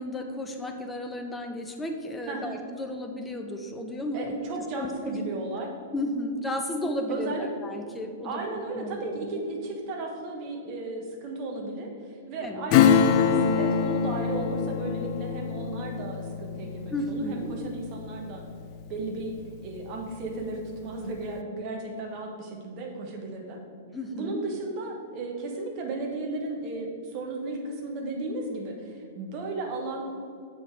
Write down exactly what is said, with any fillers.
da koşmak ya da aralarından geçmek, eee, Hı hı. belki zor olabiliyordur. Oluyor mu? Eee, çok can sıkıcı bir olay. Hı hı. Rahatsız da olabilirler Özellikle belki. O da bir Aynen öyle. Tabii ki iki eee, çift taraflı bir, eee, sıkıntı olabilir ve Evet. aynı zamanda bisiklet yolu dâhil olursa böylelikle hem onlar da sıkıntıya Hı girmemiş olur hem hı. koşan insanlar da belli bir, eee, anksiyeteleri tutmaz ve ger gerçekten rahat bir şekilde koşabilirler. Hı hı. Bunun dışında, eee, kesinlikle belediyelerin, eee, sorunuzun ilk kısmında dediğiniz gibi böyle alan